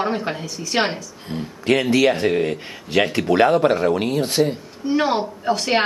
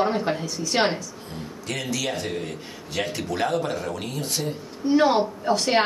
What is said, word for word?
con las decisiones. ¿Tienen días de, ya estipulados para reunirse? No, o sea,